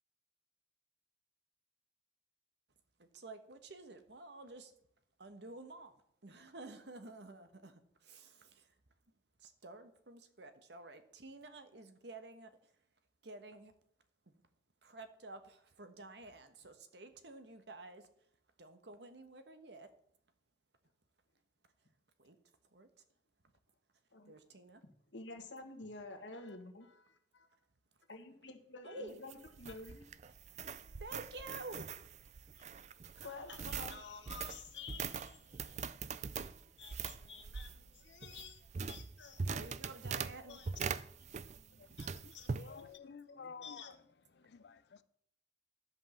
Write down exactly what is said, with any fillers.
It's like, which is it? Well, I'll just undo them all. Start from scratch. All right, Tina is getting, getting prepped up for Diane. So stay tuned, you guys. Don't go anywhere yet. Wait for it. There's Tina. Yes, I'm here. I don't know. Are you people able to hear me? Thank you. Well,